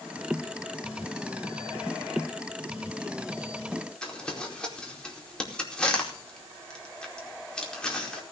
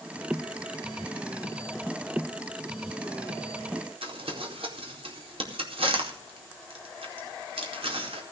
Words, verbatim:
(no speech)